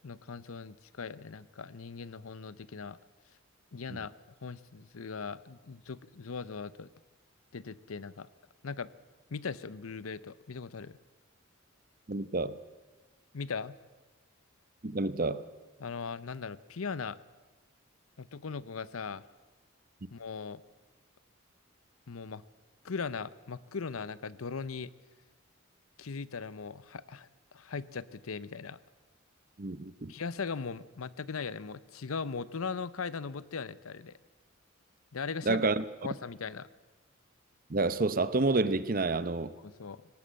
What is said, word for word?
の感想に近いよね。なんか人間の本能的な嫌な本質がゾゾワゾワと出てって、なんか、なんか見たでしょ、ブルーベルト。見たことある？見た。見た見た見た。あの、なんだろう、ピュアな男の子がさ、もう、もう真っ暗な、真っ黒ななんか泥に気づいたらもうは入っちゃっててみたいな。うん、ピュアさがもう全くないよね。もう違う、もう大人の階段登ってよねってあれで。で、あれがだから、だ怖さみたいな。からそうそう、後戻りできない、あの、そうそう。